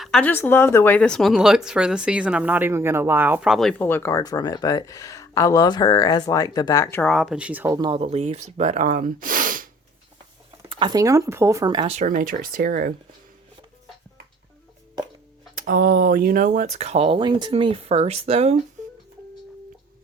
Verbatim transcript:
I just love the way this one looks for the season. I'm not even going to lie. I'll probably pull a card from it, but I love her as like the backdrop and she's holding all the leaves. But um, I think I'm going to pull from Astro Matrix Tarot. Oh, you know what's calling to me first though?